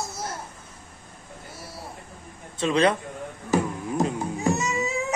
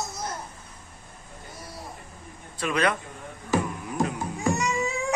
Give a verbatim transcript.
चलो बजा।